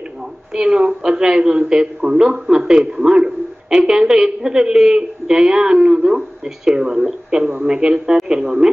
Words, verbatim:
ನೀನು ವಜ್ರಾಯುಧವನ್ನು ತೆಗೆದುಕೊಂಡು ಮತ್ತೆ ಯುದ್ಧ ಮಾಡು. ಯಾಕೆಂದ್ರೆ ಯುದ್ಧದಲ್ಲಿ ಜಯ ಅನ್ನೋದು ನಿಶ್ಚಯವಲ್ಲ, ಕೆಲವೊಮ್ಮೆ ಗೆಲ್ತಾರೆ, ಕೆಲವೊಮ್ಮೆ